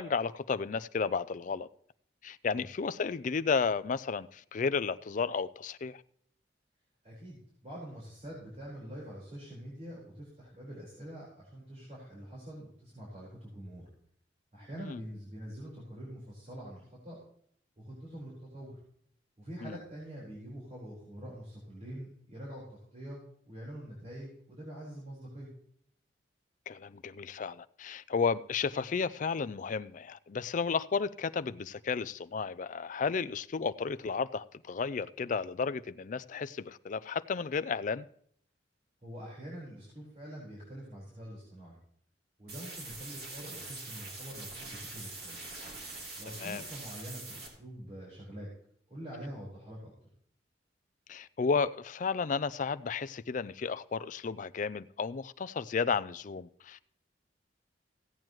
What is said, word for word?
علاقتها بالناس كده بعد الغلط، يعني في وسائل جديدة مثلًا ف غير الاعتذار أو التصحيح؟ أكيد بعض المؤسسات بتعمل لايف على السوشيال ميديا وتفتح باب الأسئلة عشان تشرح اللي حصل وتسمع تعليقات الجمهور. أحيانا إمم، بينز- بينزلوا تقارير مفصلة عن الخطأ وخطتهم للتطور. وفي إمم، حالات تانية بيجيبوا خب- خبراء مستقلين يراجعوا التغطية ويعلنوا النتائج، وده بيعزز المصداقية. كلام جميل فعلًا. هو الشفافية فعلًا مهمة يعني، بس لو الأخبار اتكتبت بالذكاء الاصطناعي بقى، هل الأسلوب أو طريقة العرض هتتغير كده لدرجة إن الناس تحس باختلاف حتى من غير إعلان؟ هو أحيانا الأسلوب فعلا بيختلف مع الذكاء الاصطناعي، وده ممكن يخلي القارئ يحس إن الخبر مكتوب بشكل مختلف. لو في تمام. نقطة معينة في الأسلوب شغلاك، قول لي عليها وأوضحها لك أكتر. هو فعلًا أنا ساعات باحس كده إن في أخبار أسلوبها جامد أو مختصر زيادة عن اللزوم.